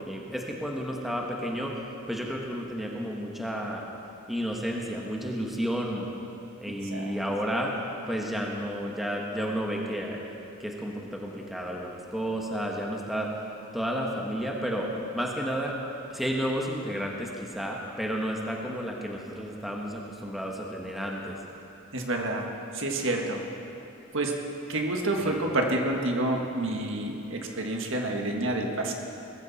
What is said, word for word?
Es que cuando uno estaba pequeño, pues yo creo que uno tenía como mucha inocencia, mucha ilusión, y ahora pues ya no, ya, ya uno ve que, que es un poquito complicado algunas cosas, ya no está toda la familia, pero más que nada sí hay nuevos integrantes quizá, pero no está como la que nosotros estábamos acostumbrados a tener antes. Es verdad, sí es cierto. Pues qué gusto fue compartir contigo mi experiencia navideña del pasado.